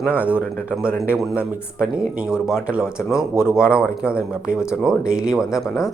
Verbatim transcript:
அது ஒரு ரெண்டு டம்ளர் ரெண்டே ஒன்றா மிக்ஸ் பண்ணி நீங்கள் ஒரு பாட்டிலில் வச்சிடணும். ஒரு வாரம் வரைக்கும் அதை அப்படியே வச்சிடணும். டெய்லியும் வந்து அப்படின்னா